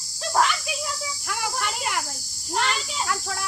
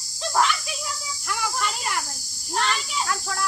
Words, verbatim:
भाग गई है। हम खड़ी आ गई। हम छोड़ा